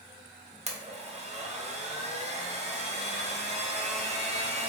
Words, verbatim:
(no speech)